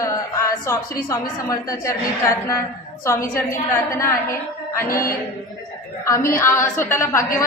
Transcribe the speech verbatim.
श्री स्वामी समर्थ चरणी प्रार्थना स्वामी चरणी प्रार्थना आहे आणि आम्ही स्वतःला भाग्यवान